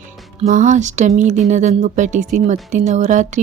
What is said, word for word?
ಮಹಾಅಷ್ಟಮಿ ದಿನದಂದು ಪಠಿಸಿ ಮತ್ತೆ ನವರಾತ್ರಿ